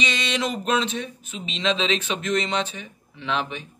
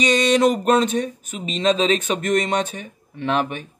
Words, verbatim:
એ એનો ઉપગણ છે? શું બી ના દરેક સભ્યો એમાં છે? ના ભાઈ.